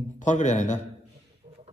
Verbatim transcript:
Fark yani da.